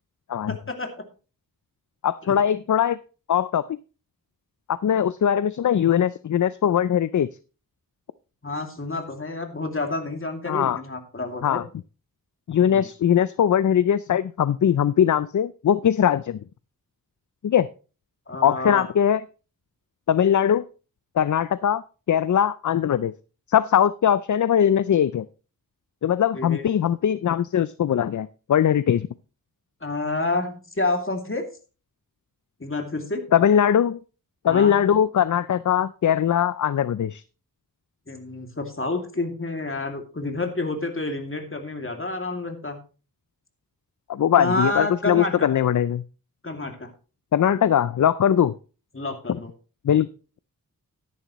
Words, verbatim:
हाँ। अब थोड़ा एक थोड़ा एक ऑफ टॉपिक, आपने उसके बारे में सुना, यूनेस यूनेस्को वर्ल्ड हेरिटेज? हाँ सुना तो है यार, बहुत ज्यादा नहीं जानकारी, हाँ लेकिन हाँ थोड़ा बहुत है। हाँ, यूनेस UNESCO world heritage site Hampi, Hampi नाम से, वो किस राज्य में? ठीक है, ऑप्शन आ, आपके हैं तमिलनाडु, कर्नाटका, केरला, आंध्र प्रदेश। सब साउथ के ऑप्शन है, पर इनमें से एक है तो मतलब ये हम्पी, हम्पी नाम से उसको बोला गया है वर्ल्ड हेरिटेज में। आ, क्या ऑप्शन थे एक बार फिर से? तमिलनाडु, हाँ तमिलनाडु, कर्नाटका, केरला, आंध्र प्रदेश। ये सब साउथ के हैं यार, कुछ इधर के होते तो एलिमिनेट करने में ज्यादा आराम रहता। अब वो बात नहीं है, पर आ, कुछ ना कुछ तो कर्नाटका, करने पड़ेगा। कर्नाटका। कर्नाटका लॉक कर दूं? लॉक कर दो। बिल